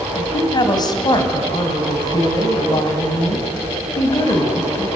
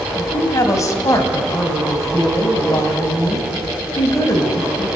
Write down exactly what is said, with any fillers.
If you have a spark of unreal feeling alive in you, consider me.